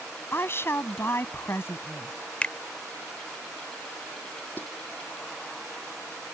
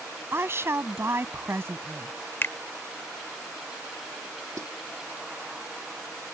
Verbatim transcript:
I shall die presently.